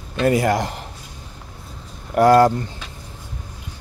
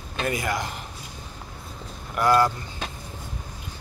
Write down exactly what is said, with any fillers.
Anyhow, um,